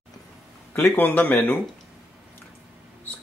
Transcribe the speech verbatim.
Click on the menu,